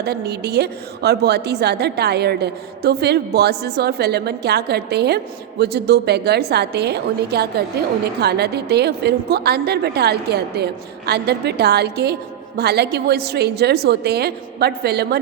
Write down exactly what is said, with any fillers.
ज़्यादा नीडी है और बहुत ही ज़्यादा टायर्ड है। तो फिर बॉसेस और फिलेमन क्या करते हैं, वो जो दो बेगर्स आते हैं उन्हें क्या करते हैं, उन्हें खाना देते हैं, फिर उनको अंदर बैठाल के आते हैं। अंदर बैठाल के, हालांकि वो स्ट्रेंजर्स होते हैं बट फिलेमन